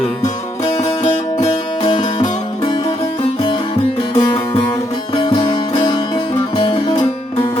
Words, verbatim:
(no speech)